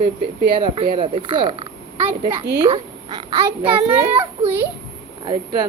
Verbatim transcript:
পেয়ারা পেয়ারা দেখছো এটা কি আরেকটা